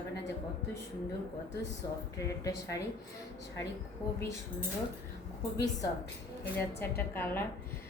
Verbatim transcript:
হবে না যে কত সুন্দর, কত সফটের একটা শাড়ি। শাড়ি খুবই সুন্দর, খুবই সফট। এই যাচ্ছে একটা কালার,